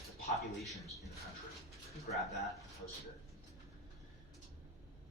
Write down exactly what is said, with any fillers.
the populations in the country. Grab that and posted it.